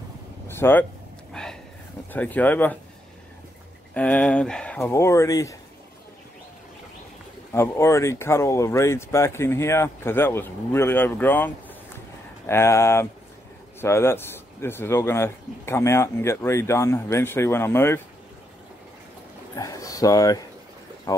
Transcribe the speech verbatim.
So I'll take you over, and I've already I've already cut all the reeds back in here because that was really overgrown. Um, so that's this is all going to come out and get redone eventually when I move. So